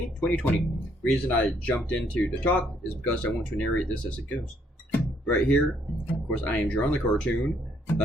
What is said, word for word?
twenty twenty. Reason I jumped into the talk is because I want to narrate this as it goes. Right here, of course, I am drawing the cartoon.